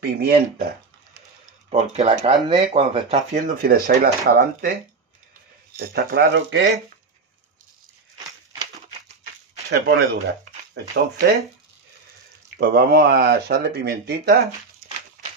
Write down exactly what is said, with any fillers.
pimienta. Porque la carne, cuando se está haciendo, si deseáis la sal antes, está claro que se pone dura. Entonces, pues vamos a echarle pimientita.